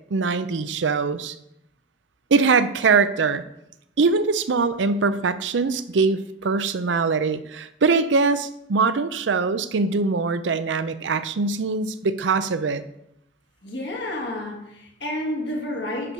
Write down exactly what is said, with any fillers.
nineties shows. It had character. Even the small imperfections gave personality. But I guess modern shows can do more dynamic action scenes because of it. Yeah, and the variety